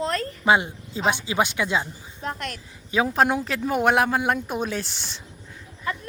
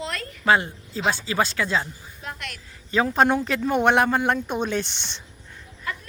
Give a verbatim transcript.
Boy? Mal, ibas, ah. ibas ka dyan. Bakit? Yung panungkid mo, wala man lang tulis.